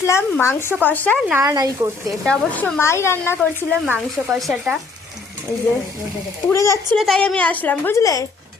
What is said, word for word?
মাংস কষা নাড়ানাড়ি করতে। এটা অবশ্য মাই রান্না করছিল মাংস কষাটা, এই যে পুড়ে যাচ্ছিল তাই আমি আসলাম, বুঝলে।